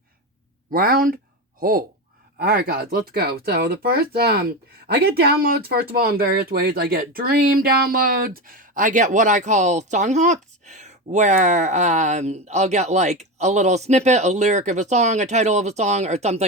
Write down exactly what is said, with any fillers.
Round hole. Alright guys, let's go. So the first, um, I get downloads, first of all, in various ways. I get Dream downloads. I get what I call song hops, where um, I'll get like a little snippet, a lyric of a song, a title of a song, or something